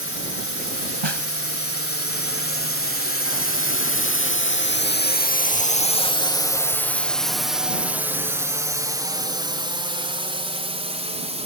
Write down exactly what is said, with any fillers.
(no speech)